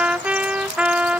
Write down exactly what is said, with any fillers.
(no speech)